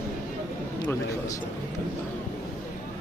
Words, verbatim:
Gol di falso.